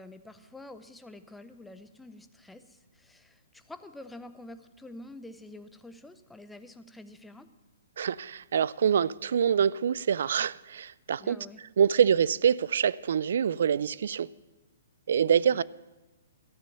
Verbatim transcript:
mais parfois aussi sur l'école ou la gestion du stress. Tu crois qu'on peut vraiment convaincre tout le monde d'essayer autre chose quand les avis sont très différents? Alors convaincre tout le monde d'un coup, c'est rare. Par Ah contre, ouais. montrer du respect pour chaque point de vue ouvre la discussion. Et d'ailleurs,